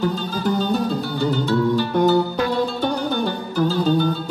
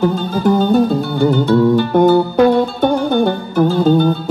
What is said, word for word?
Oh,